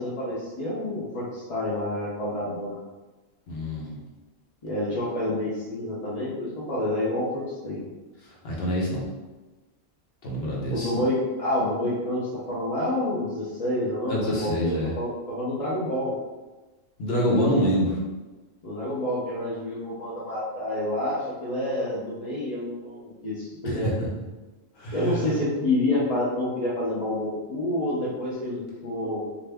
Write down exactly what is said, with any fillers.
parecia um Frankenstein lá, era quadradona. E aí ela tinha uma pele meio cinza também, por isso que eu falei, ela é igual ao Frankenstein. O do Moi... Ah, o do Moicano você tá falando lá, é o dezesseis, não? É o dezesseis, Tô é. falando, tô falando do Dragon Ball. Dragon Ball não lembro. Do Dragon Ball, que a Jill manda matar ele lá, acha que ele é do bem e ele não quis. É. Eu não sei se ele queria fazer, não queria fazer mal ao Goku, ou depois que ele ficou